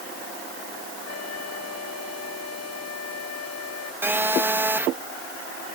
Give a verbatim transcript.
(no speech)